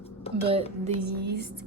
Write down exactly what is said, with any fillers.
but the yeast